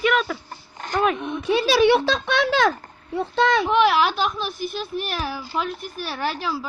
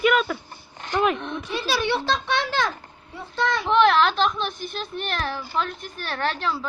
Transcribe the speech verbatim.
Кинотр. Давай. Сендер уктап калыңдар. Уктайт. Ой, атакны сейчас не получится радиом